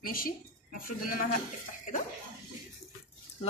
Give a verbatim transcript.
ماشي. المفروض ان انا هفتح كده.